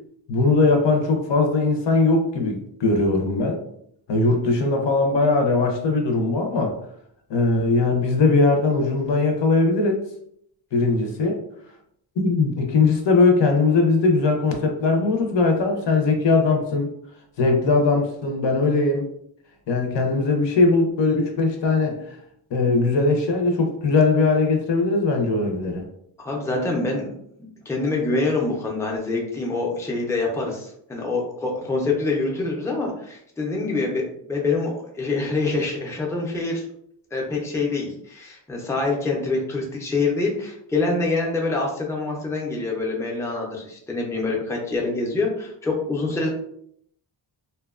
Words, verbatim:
Bunu da yapan çok fazla insan yok gibi görüyorum ben. Yani yurt dışında falan bayağı revaçta bir durum bu ama e, yani biz de bir yerden ucundan yakalayabiliriz. Birincisi. İkincisi de böyle kendimize biz de güzel konseptler buluruz gayet abi. Sen zeki adamsın, zevkli adamsın, ben öyleyim. Yani kendimize bir şey bulup böyle üç beş tane e, güzel eşyayla çok güzel bir hale getirebiliriz bence o evleri. Abi zaten ben kendime güveniyorum bu konuda. Hani zevkliyim, o şeyi de yaparız. Yani o ko- konsepti de yürütürüz biz ama işte dediğim gibi be- be- benim o yaş- yaş- yaşadığım şehir e, pek şey değil. Yani sahil kenti ve turistik şehir değil. Gelen de gelen de böyle Asya'dan Masya'dan geliyor, böyle Mevlana'dır işte, ne bileyim, böyle birkaç yere geziyor. Çok uzun süre